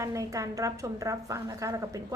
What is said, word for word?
ในการรับชมรับฟังนะคะแล้วก็เป็น